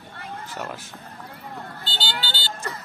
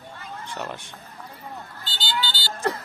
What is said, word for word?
Savaş.